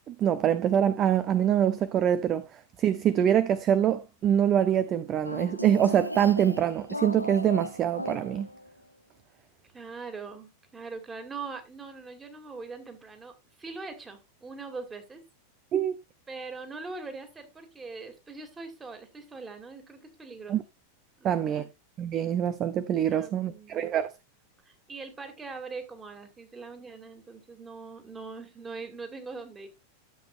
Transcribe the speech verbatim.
No, para empezar, a, a- a mí no me gusta correr, pero si, si tuviera que hacerlo, no lo haría temprano. Es, es- o sea, tan temprano. Siento que es demasiado para mí. Claro, claro, claro. No, no, no, no, yo no me voy tan temprano. Sí lo he hecho una o dos veces, Sí. pero no lo volvería a hacer porque pues yo estoy sola, estoy sola, ¿no? Creo que es peligroso. También, también es bastante peligroso no Am, arriesgarse. y el parque abre como a las seis de la mañana, entonces no, no, no, hay- no tengo dónde ir.